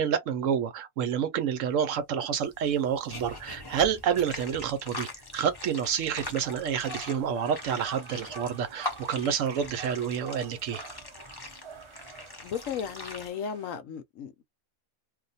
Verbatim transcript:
لأ من جوّه، واللي ممكن نلجأ لهم حتى لو حصل أي مواقف برّه. هل قبل ما تعملي الخطوة دي خدتِ نصيحة مثلًا أي حد فيهم أو عرضتِ على حد الحوار ده وكان مثلًا رد فعله إيه أو قال لِك إيه؟ بُص يعني هي ما م